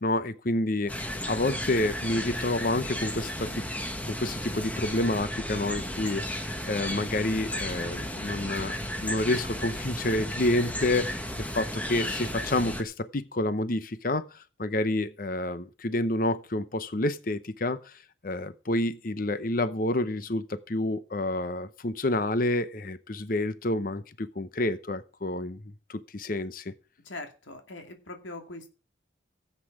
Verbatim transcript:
no, e quindi a volte mi ritrovo anche con questa tip con questo tipo di problematica, no, in cui, ehm, magari, ehm, non non riesco a convincere il cliente del fatto che se facciamo questa piccola modifica, magari, ehm, chiudendo un occhio un po' sull'estetica, ehm, poi il il lavoro risulta più, uhm, funzionale e più svelto, ma anche più concreto, ecco, in tutti i sensi. Certo, è è proprio ques